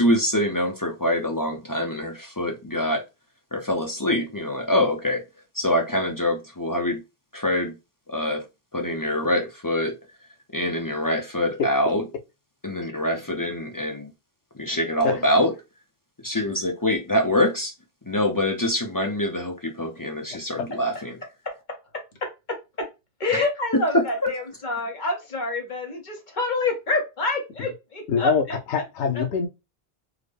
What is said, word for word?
She was sitting down for quite a long time and her foot got, or fell asleep, you know, like, oh, okay. So I kind of joked, well, have you tried uh, putting your right foot in and your right foot out, and then your right foot in and you shake it all about? She was like, wait, that works? No, but it just reminded me of the Hokey Pokey, and then she started laughing. I love that damn song. I'm sorry, Ben. It just totally reminded me. No, ha- have you been